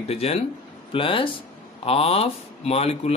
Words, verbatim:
hydrogen plus half molecule